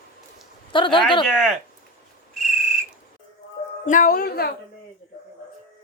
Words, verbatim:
ধরো ধরো ধরো না ওগুলো দাও